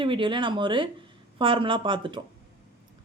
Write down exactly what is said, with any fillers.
வீடியோவில் நம்ம ஒரு ஃபார்முலா பார்த்துட்டோம்.